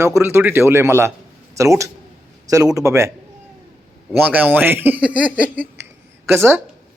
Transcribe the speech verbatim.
नोकरीला थोडी ठेवलंय मला. चल उठ, चल उठ बाब्या. वा काय वाय कसं